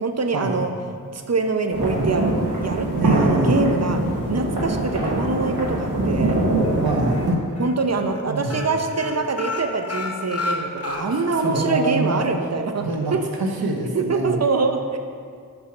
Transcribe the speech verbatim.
本当にあの机の上に置いてあるやるっていうあのゲームが懐かしくてたまらないことがあって、本当にあの私が知ってる中で言うとやっぱり人生ゲームとかあんな面白いゲームあるみたいな懐かしいですねそう